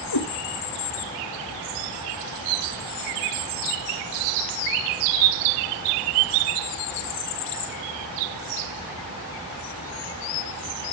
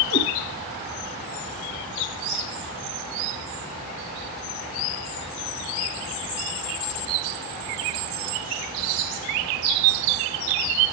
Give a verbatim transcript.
(no speech)